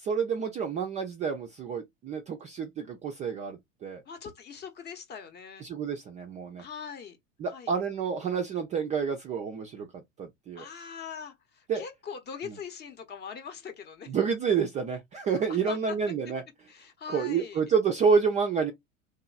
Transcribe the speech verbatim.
それでもちろん漫画自体もすごいね、特殊っていうか個性があるって。ま、ちょっと異色でしたよね。異色でしたね、もうね。はい、で、はい。あれの話の展開がすごい面白かったっていう。ああ、結で構どぎうん。ついシーンとかもありましたけどね。どぎついでしたね。いろんな面でね、こういうこれはい。ちょっと少女漫画に